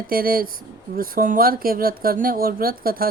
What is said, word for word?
तेरे सोमवार के व्रत करने और व्रत कथा